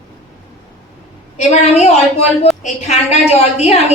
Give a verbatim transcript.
এবার আমি অল্প অল্প এই ঠান্ডা জল দিয়ে আমি